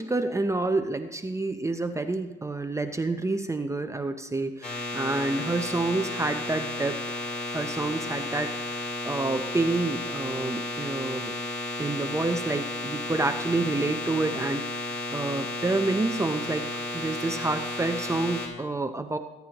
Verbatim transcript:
and all, like she is a very uh, legendary singer, I would say, and her songs had that depth. Her songs had that uh, pain um, you know, in the voice, like we could actually relate to it. And uh, there are many songs, like there's this heartfelt song uh, about